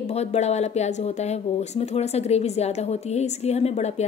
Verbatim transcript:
बहुत बड़ा वाला प्याज जो होता है वो, इसमें थोड़ा सा ग्रेवी ज़्यादा होती है, इसलिए हमें बड़ा प्याज